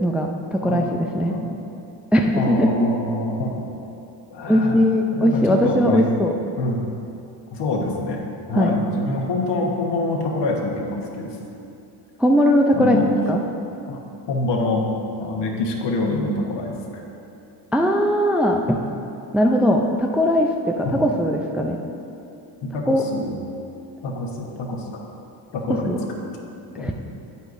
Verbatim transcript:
のがタコライスですね。美味しい、美味しい。私は美味しそう。うん、そうですね。はい。自分本当の本物のタコライスも結構好きです。本物のタコライスですか？本場のメキシコ料理のタコライス。ああ、なるほど。タコライスっていうかタコスですかね。タコス、タコス、タコスか。タコスですか。